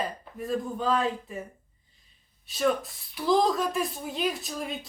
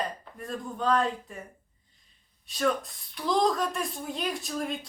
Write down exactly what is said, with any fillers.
Не забувайте, що слухати своїх чоловіків